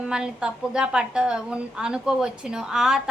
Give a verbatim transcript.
మిమ్మల్ని తప్పుగా పట్ట అనుకోవచ్చును. ఆ